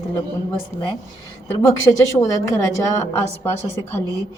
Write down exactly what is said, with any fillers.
लपून बसलाय. तर भक्ष्याच्या शोधात घराच्या आसपास असे खाली